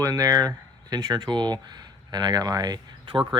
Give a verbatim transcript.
in there, tensioner tool, and I got my torque wrench